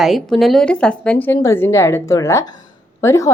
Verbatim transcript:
ആയി പുനലൂർ സസ്പെൻഷൻ ബ്രിഡ്ജിൻ്റെ അടുത്തുള്ള ഒരു